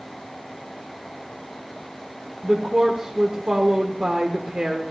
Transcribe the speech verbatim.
The corpse was followed by the parents.